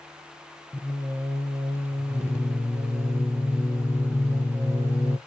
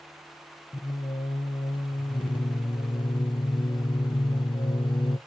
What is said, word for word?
(no speech)